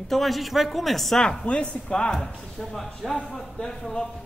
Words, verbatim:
Então a gente vai começar com esse cara, que se chama Jaffa Development